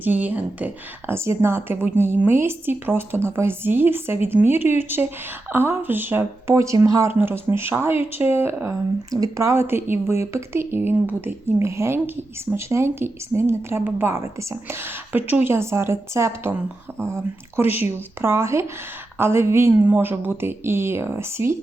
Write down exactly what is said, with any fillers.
інгредієнти з'єднати в одній мисці, просто на вазі, все відмірюючи, а вже потім гарно розмішаючи, відправити і випекти, і він буде і м'ягенький, і смачненький, і з ним не треба бавитися. Печу я за рецептом коржів Праги, але він може бути і свій.